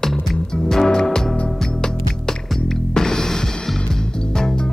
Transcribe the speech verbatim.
(no speech)